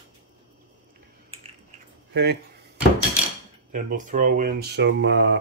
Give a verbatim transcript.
Okay, then we'll throw in some uh,